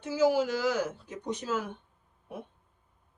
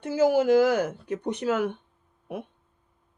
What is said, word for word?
같은 경우는 이렇게 보시면 어?